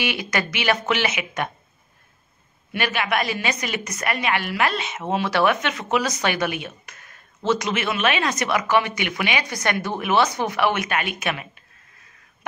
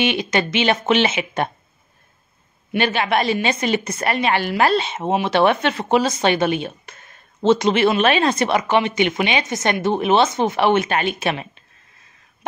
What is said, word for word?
التتبيله في كل حته. نرجع بقى للناس اللي بتسالني على الملح، هو متوفر في كل الصيدليات، واطلبيه اونلاين. هسيب ارقام التليفونات في صندوق الوصف وفي اول تعليق كمان.